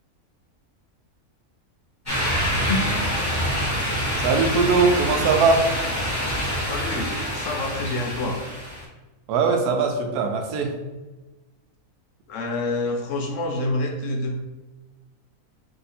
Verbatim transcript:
Salut Poto, comment ça va? Salut, ça va très bien, toi? Ouais, ouais, ça va, super, merci. Euh, franchement, j'aimerais te, te